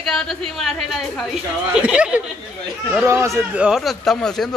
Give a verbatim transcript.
Nosotros seguimos las reglas de Javi. Nosotros estamos haciendo